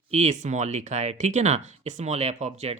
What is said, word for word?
ए small लिखा है, ठीक है ना, स्मॉल एफ ऑफ जेड।